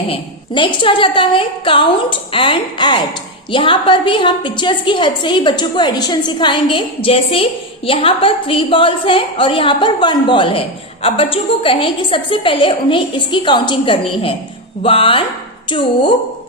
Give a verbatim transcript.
हैं। नेक्स्ट आ जाता है काउंट एंड ऐड। यहाँ पर भी हम पिक्चर्स की हेल्प से ही बच्चों को एडिशन सिखाएंगे। जैसे यहाँ पर थ्री बॉल्स हैं और यहाँ पर वन बॉल है। अब बच्चों को कहें कि सबसे पहले उन्हें इसकी काउंटिंग करनी है। One, to,